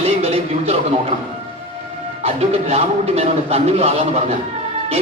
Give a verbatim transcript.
വിലയും ഫ്യൂച്ചറും ഒക്കെ നോക്കണം. അഡ്വക്കേറ്റ് രാമൻകുട്ടി മേനോന്റെ സണ്ണിലും ആകാന്ന് പറഞ്ഞാൽ